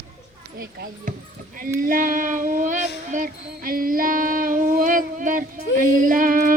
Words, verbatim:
Allahu Akbar, Allahu Akbar, Allah.